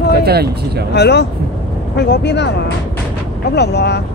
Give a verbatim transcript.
就真係魚市場。係咯，去嗰邊啦係嘛？咁落唔落啊？